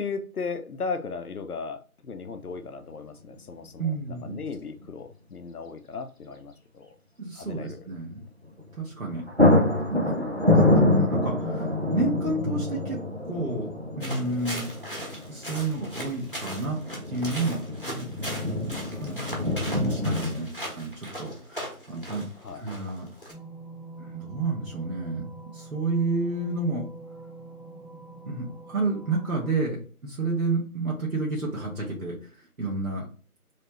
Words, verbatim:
ってダークな色が特に日本って多いかなと思いますね。そもそもなんかネイビー、黒みんな多いかなっていうのはありますけど、そうですね。確かに。なんか年間通して結構、うん、そういうのが多いかなっていうのも感じたんですね。ちょっとあの、はい、どうなんでしょうね。そういうのも、うん、ある中で、それで、まあ、時々ちょっとはっちゃけていろんな